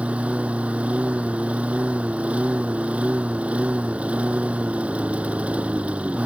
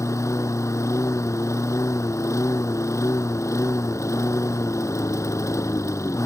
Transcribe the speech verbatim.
(no speech)